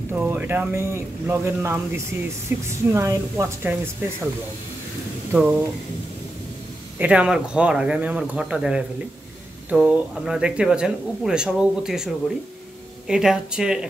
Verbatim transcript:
তো এটা আমি ব্লগের নাম দিছি sixty nine watch time special blog. তো এটা আমার ঘর, আগে আমি আমার ঘরটা দেখায় ফেলি। তো আপনারা দেখতে পাচ্ছেন উপরে, সর্ব উপর থেকে শুরু করি। এটা হচ্ছে